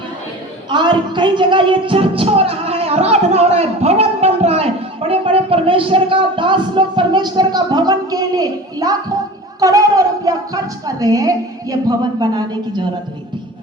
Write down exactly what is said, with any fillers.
और कई जगह ये चर्च हो रहा है, आराधना हो रहा है, भवन बन रहा है, बड़े बड़े परमेश्वर का दास लोग परमेश्वर का भवन के लिए लाखों करोड़ों रुपया खर्च कर रहे हैं। ये भवन बनाने की जरूरत नहीं थी।